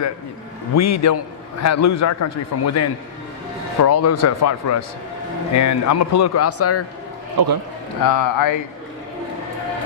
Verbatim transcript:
that we don't have, lose our country from within for all those that fought for us. And I'm a political outsider. Okay. Uh, I